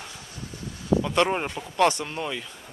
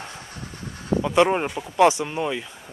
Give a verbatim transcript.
Мотороллер покупался мной